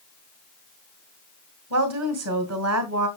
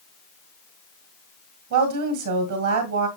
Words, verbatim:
While doing so, the lad walked